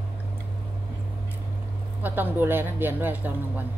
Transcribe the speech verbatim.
ก็ต้องดูแลนักเรียนด้วยตอนกลางวัน